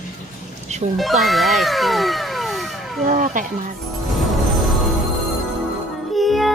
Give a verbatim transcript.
Sumpah guys, wah kayak mati.